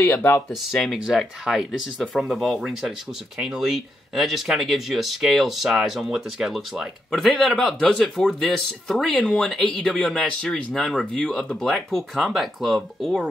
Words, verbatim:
about the same exact height. This is the From the Vault ringside exclusive Kane Elite, and that just kind of gives you a scale size on what this guy looks like. But I think that about does it for this three in one A E W Unmatched Series nine review of the Blackpool Combat Club, or